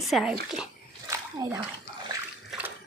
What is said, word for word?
সাহেবকে এই দাও